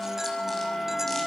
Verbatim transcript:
(no speech)